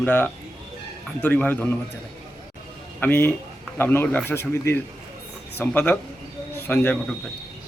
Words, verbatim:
আমরা আন্তরিকভাবে ধন্যবাদ জানাই। আমি রামনগর ব্যবসা সমিতির সম্পাদক সঞ্জয় ভট্টাচার্য।